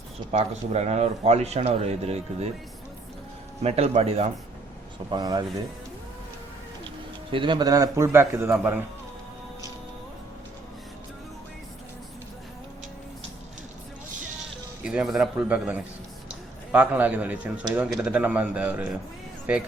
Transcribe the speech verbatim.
So பார்க்க சூப்பராக நல்ல ஒரு பாலிஷான ஒரு இது இருக்குது. மெட்டல் பாடி தான். ஸோ பார்க்க நல்லா இருக்குது. ஸோ இதுவுமே பார்த்தீங்கன்னா அந்த புல் பேக் இது தான் பாருங்கள். இதுவே பார்த்தீங்கன்னா புல் பேக் தாங்க. பார்க்கலாம் இருக்குது இந்த டிசைன். ஸோ இதுவும் கிட்டத்தட்ட நம்ம அந்த ஒரு ஃபேக்